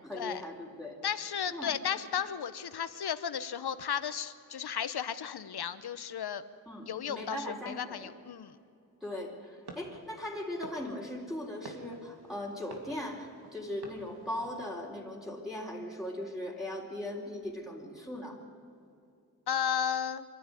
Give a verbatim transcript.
很厉害，对不对？但是对，但是当时我去它四月份的时候，它的就是海水还是很凉，就是游泳倒是没办法游。嗯，对。哎，那它那边的话，你们是住的是呃酒店，就是那种包的那种酒店，还是说就是 Airbnb 这种民宿呢？呃。